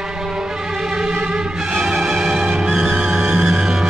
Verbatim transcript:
(no speech)